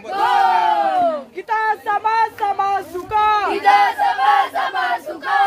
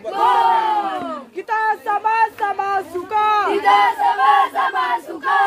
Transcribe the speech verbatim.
Wow. Kita sama-sama suka. Kita sama-sama suka.